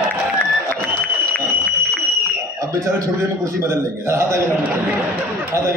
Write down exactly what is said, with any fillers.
अब बेचारा छोड़ देर में कुर्सी बदल लेंगे। हाथ आगे हाथ आगे